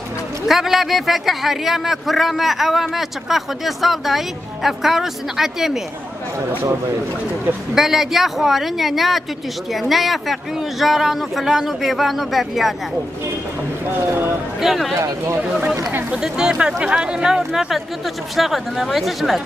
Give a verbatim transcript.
قبل بفك حريمة كرامة أوامة شقا خدي صالداي أفكار صنعتمي بلدية خوارن نا تتشتي نا فقير جاران وفلان وبيبان وبابيانا خدتي فاتحة حالي ما ورنا فاتكتو تبشلا غدا ما بغيتش معك